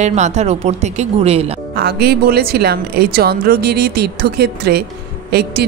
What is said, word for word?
এর মাথার ওপর থেকে ঘুরে এলাম। আগেই বলেছিলাম এই চন্দ্রগিরি তীর্থক্ষেত্রে একটি